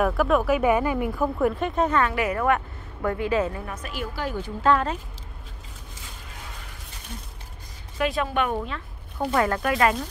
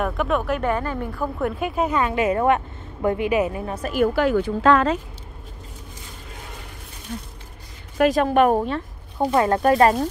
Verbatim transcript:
Ở cấp độ cây bé này mình không khuyến khích khách hàng để đâu ạ, bởi vì để này nó sẽ yếu cây của chúng ta đấy. Cây trong bầu nhá, không phải là cây đánh.